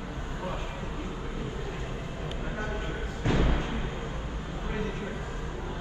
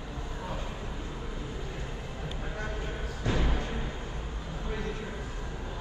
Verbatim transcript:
(no speech)